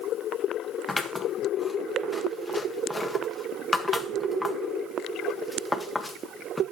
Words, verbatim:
(no speech)